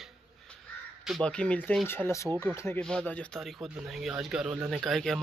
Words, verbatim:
तो बाकी मिलते हैं इंशाल्लाह। सो के उठने के बाद आज इफ्तारी खुद बनाएंगे। आज घर वालों ने कहा है कि